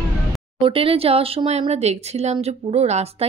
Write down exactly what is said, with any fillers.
হোটেলে যাওয়ার সময় আমরা দেখছিলাম যে পুরো রাস্তায়